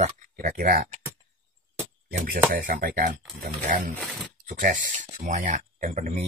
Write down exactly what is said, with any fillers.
kira-kira yang bisa saya sampaikan. Mudah-mudahan sukses semuanya dan pandemi